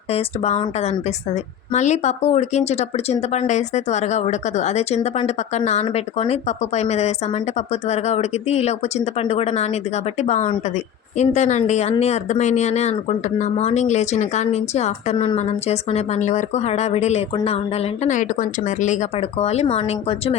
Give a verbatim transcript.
Taste బాగుంటుంది అనిపిస్తుంది. మళ్ళీ పప్పు ఉడికించేటప్పుడు చింతపండు వేస్తే త్వరగా ఉడకదు. అదే చింతపండు పక్కన నానబెట్టుకొని పప్పు పై మీద వేసామంటే పప్పు త్వరగా ఉడికిద్ది. ఈలోపు చింతపండు కూడా నానిద్ది కాబట్టి బాగుంటుంది. ఇంతేనండి, అన్నీ అర్థమైనాయి అని అనుకుంటున్నా. మార్నింగ్ లేచిన కాడి నుంచి ఆఫ్టర్నూన్ మనం చేసుకునే పనుల వరకు హడావిడి లేకుండా ఉండాలంటే నైట్ కొంచెం ఎర్లీగా పడుకోవాలి, మార్నింగ్ కొంచెం